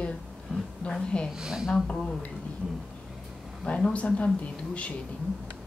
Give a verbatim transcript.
long hair but now grow already but I know sometimes they do shading